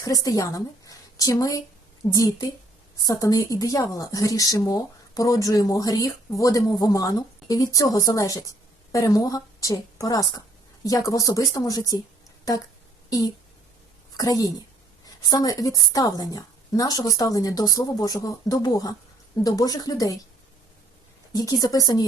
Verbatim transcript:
християнами, чи ми діти сатани і диявола, грішимо, породжуємо гріх, вводимо в оману. І від цього залежить перемога чи поразка, як в особистому житті, так і в країні. Саме від ставлення, нашого ставлення до Слова Божого, до Бога, до Божих людей, які записані